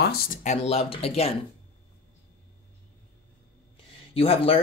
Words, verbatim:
lost and loved again. You have learned